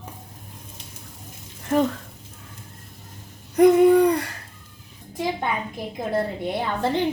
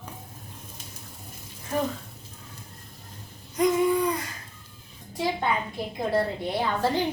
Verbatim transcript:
Pan cake ഇവിടെ റെഡിയായി. അവന്